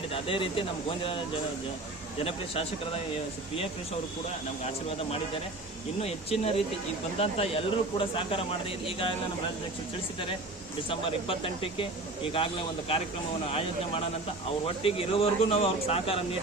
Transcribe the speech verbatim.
ಅದೇ ರೀತಿ ನಮ್ಮ ಗೋಂದಿಯ ಜನಪ್ರಿಯ ಶಾಸಕರಾದ ಪಿ ಎ ಕೃಷ್ಣ ಅವರು ಕೂಡ ನಮ್ಗೆ ಆಶೀರ್ವಾದ ಮಾಡಿದ್ದಾರೆ. ಇನ್ನೂ ಹೆಚ್ಚಿನ ರೀತಿ ಈಗ ಬಂದಂಥ ಎಲ್ಲರೂ ಕೂಡ ಸಹಕಾರ ಮಾಡಿದೆ. ಈಗಾಗಲೇ ನಮ್ಮ ರಾಜ್ಯಾಧ್ಯಕ್ಷರು ತಿಳಿಸಿದ್ದಾರೆ, ಡಿಸೆಂಬರ್ ಇಪ್ಪತ್ತೆಂಟಕ್ಕೆ ಈಗಾಗಲೇ ಒಂದು ಕಾರ್ಯಕ್ರಮವನ್ನು ಆಯೋಜನೆ ಮಾಡೋಣ ಅಂತ. ಅವ್ರ ಒಟ್ಟಿಗೆ ಇರೋವರೆಗೂ ನಾವು ಅವ್ರಿಗೆ ಸಹಕಾರ ನೀಡಿ